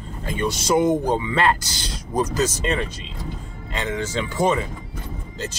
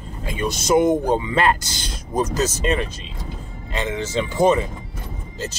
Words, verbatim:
and your soul will match with this energy. And it is important that